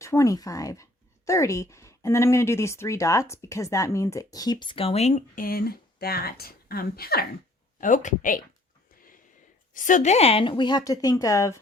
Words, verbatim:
twenty-five, thirty, and then I'm going to do these three dots because that means it keeps going in that um, pattern. Okay. So then we have to think of